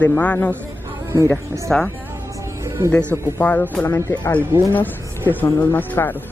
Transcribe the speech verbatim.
de manos. Mira, está desocupado, solamente algunos que son los más caros.